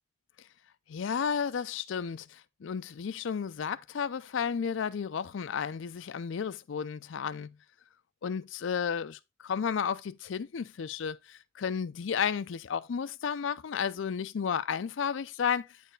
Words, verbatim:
Ja, das stimmt. Und wie ich schon gesagt habe, fallen mir da die Rochen ein, die sich am Meeresboden tarnen. Und, äh, sch kommen wir mal auf die Tintenfische. Können die eigentlich auch Muster machen? Also, nicht nur einfarbig sein,